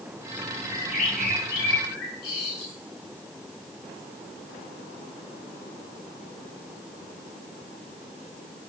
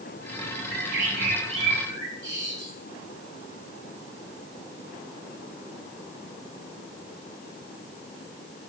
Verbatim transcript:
(no speech)